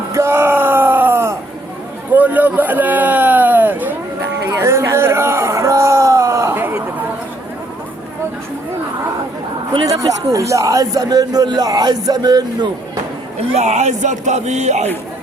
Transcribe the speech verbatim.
كله بلاش اللي راح راح. كل ده فسكوس. اللي عايزه منه اللي عايزه منه اللي عايزه الطبيعي.